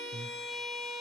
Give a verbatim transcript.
(no speech)